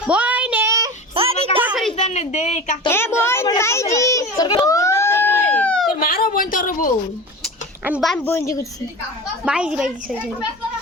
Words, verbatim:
boy ne kasaris dane de ka e boy naiji তোর মারো বোন তোর বোন আমি বান বোন জি করছি ভাইজি ভাইজি